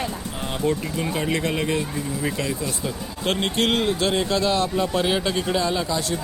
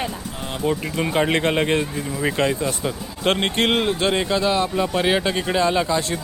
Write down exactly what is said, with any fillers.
बोटीतून काढली का लगेच विकायचं असतात. तर निखिल, जर एखादा आपला पर्यटक इकडे आला काशीत